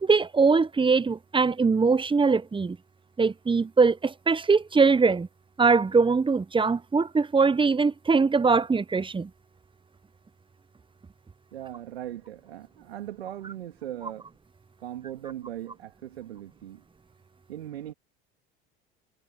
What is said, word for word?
They all create an emotional appeal. Like people, especially children, are drawn to junk food before they even think about nutrition. Yeah, right. Uh, and the problem is uh, compounded by accessibility. In many